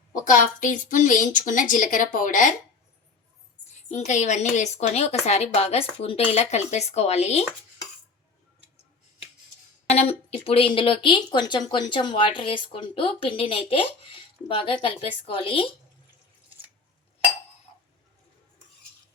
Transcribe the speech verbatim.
ఒక half tea spoon వేయించుకున్న జీలకర్ర పౌడర్, ఇంకా ఇవన్నీ వేసుకొని ఒకసారి బాగా స్పూన్తో ఇలా కలిపేసుకోవాలి. మనం ఇప్పుడు ఇందులోకి కొంచెం కొంచెం వాటర్ వేసుకుంటూ పిండిని అయితే బాగా కలిపేసుకోవాలి.